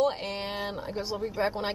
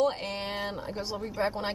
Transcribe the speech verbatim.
And I guess I'll be back when I